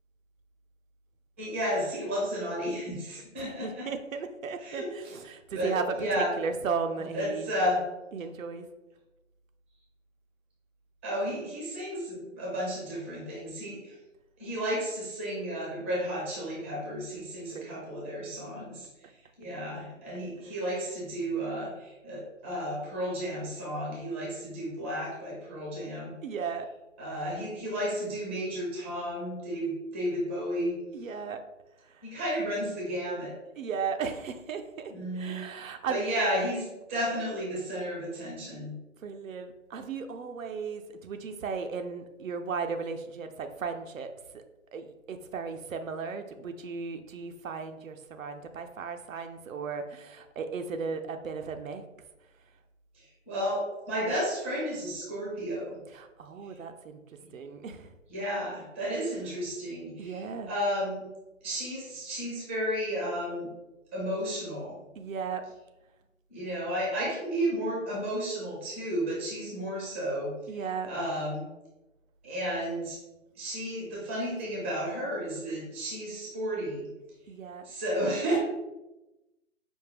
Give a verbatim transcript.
Yes, he loves an audience. Does he have But a yeah, particular song that that's, he uh he enjoys? Oh, he he sings a bunch of different things. He he likes to sing, uh, the Red Hot Chili Peppers, he sings a Brilliant. couple of their songs. Yeah, and he he likes to do, uh, uh, uh, Pearl Jam song, he likes to do Black by Pearl Jam. Yeah. Uh, he he likes to do Major Tom, Dave David Bowie. Yeah. He kind of runs the gamut. Yeah. Mhm. But, Have yeah, he's definitely the center of attention. Brilliant. Have you always, would you say in your wider relationships, like friendships, i- it's very similar? D- Would you, do you find you're surrounded by fire signs, or i- is it a, a bit of a mix? Well, my best friend is a Scorpio. Oh, that's interesting. Yeah, that is interesting. Yeah. Um, she's she's very, um, emotional. Yeah. You know, I I can be more emotional too, but she's more so. Yeah. Um, and she the funny thing about her is that she's sporty. Yeah. So